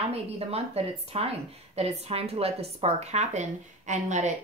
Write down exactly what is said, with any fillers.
Now may be the month that it's time, that it's time to let the spark happen and let it